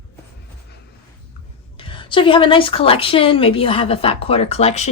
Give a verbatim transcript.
So if you have a nice collection, maybe you have a fat quarter collection,